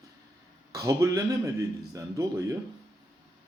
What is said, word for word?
Kabullenemediğinizden dolayı